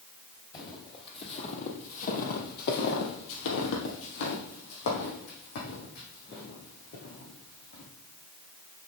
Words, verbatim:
(no speech)